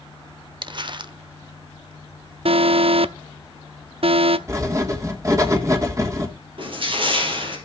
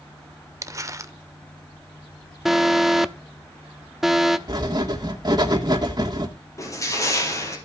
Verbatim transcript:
(no speech)